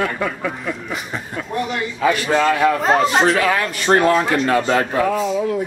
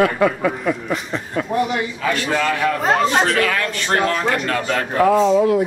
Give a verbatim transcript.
Well, they, actually, I have uh, Sri, I have Sri Lankan uh, background. Oh,